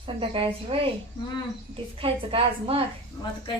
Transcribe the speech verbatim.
संध्याकाळची वय हम्म तीच खायचं का आज मग मग काय